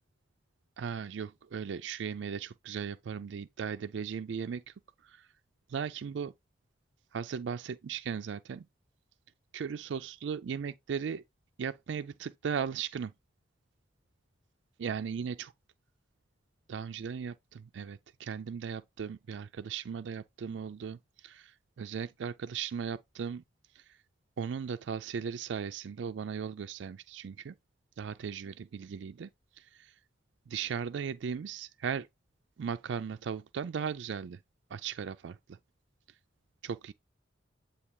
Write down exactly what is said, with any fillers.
Ha yok, öyle şu yemeği de çok güzel yaparım diye iddia edebileceğim bir yemek yok. Lakin bu, hazır bahsetmişken zaten, köri soslu yemekleri yapmaya bir tık daha alışkınım. Yani yine çok daha önceden yaptım. Evet, kendim de yaptım. Bir arkadaşıma da yaptığım oldu. Özellikle arkadaşıma yaptım. Onun da tavsiyeleri sayesinde, o bana yol göstermişti çünkü. Daha tecrübeli, bilgiliydi. Dışarıda yediğimiz her makarna tavuktan daha güzeldi. Açık ara farklı. Çok iyi.